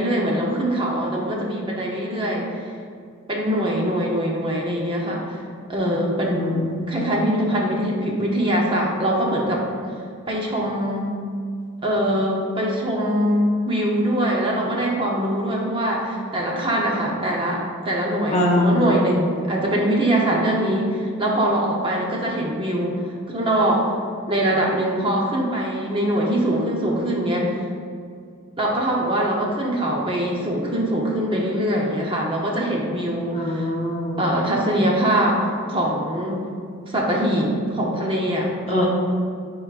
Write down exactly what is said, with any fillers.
เรื่อย ๆ เหมือนเราขึ้นเขาอะ แล้วมันก็จะมีบันไดเรื่อย ๆ เป็นหน่วย ๆ ๆ ๆ อะไรอย่างเงี้ยค่ะ เอ่อ เป็นคล้าย ๆ พิพิธภัณฑ์วิท พิ วิทยาศาสตร์ เราก็เหมือนกับไปชม เอ่อ ไปชมวิวด้วย แล้วเราก็ได้ความรู้ด้วย เพราะว่าแต่ละขั้นอะค่ะ แต่ละ แต่ละหน่วย สมมุติหน่วยหนึ่งอาจจะเป็นวิทยาศาสตร์เรื่องนี้ แล้วพอเราออกไปเราก็จะเห็นวิวข้างนอกในระดับหนึ่ง พอขึ้นไปในหน่วยที่สูงขึ้น ๆ อย่างเงี้ย เราก็เท่ากับว่าเราก็ขึ้นเขาไปสูงขึ้น ๆ ไปเรื่อย ๆ อย่างเงี้ยค่ะ เราก็จะเห็นวิว อ๋เอ่อ อ ทัศนียภาพของสัตหีบ ของทะเลอะ เออ